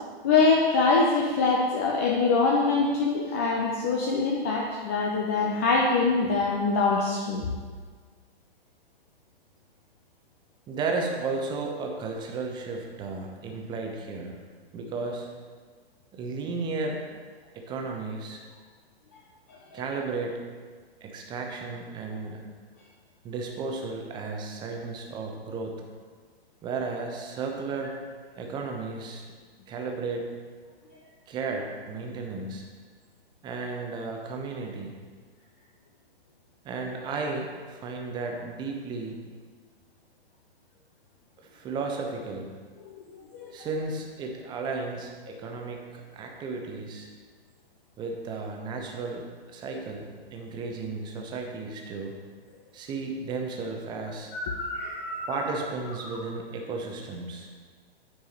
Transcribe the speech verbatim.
where price reflects uh, environmental and social impact rather than hiding them downstream. There is also a cultural shift uh, implied here because linear economies calibrate extraction and disposal as signs of growth, whereas circular economies calibrate care, maintenance, and uh, community. And I find that deeply philosophical since it aligns economic activities with the natural cycle, encouraging societies to see themselves as participants within ecosystems.